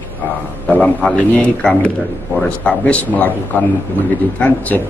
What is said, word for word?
Uh, dalam hal ini kami dari Polrestabes melakukan penyelidikan, cek